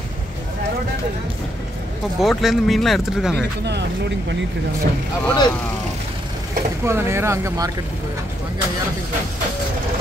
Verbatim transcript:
இப்போ போட்லேருந்து மீன்லாம் எடுத்துகிட்டு இருக்காங்க. இப்போ தான் அன்லோடிங் பண்ணிகிட்டு இருக்காங்க. இப்போ அதை நேராக அங்கே மார்க்கெட்டுக்கு போயிடும், அங்கே ஏறத்துக்கு போயிடும்.